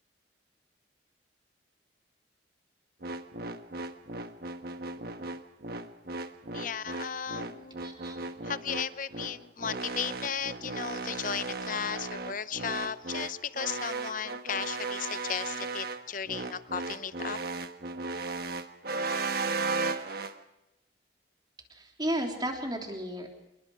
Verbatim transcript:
Yeah. Um, have you ever been motivated, you know, to join a class or workshop just because someone casually suggested it during a coffee meetup? Yes, definitely.